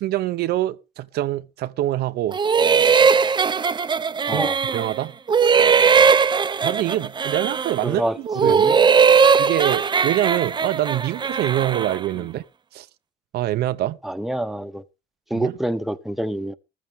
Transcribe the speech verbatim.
충전기로 작정, 작동을 하고. 어, 유명하다? 근데 이게 내가 생각하기에 맞는 소리인데? 이게, 왜냐면, 아, 난 미국에서 유명한 걸로 알고 있는데? 아, 애매하다. 아니야, 이거 중국 브랜드가 굉장히 유명.